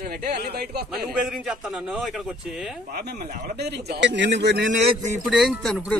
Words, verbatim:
నువ్వు బెదిరించేస్తాను నన్ను ఇక్కడికి వచ్చి. నిన్ను ఇప్పుడు ఏం ఇస్తాను ఇప్పుడు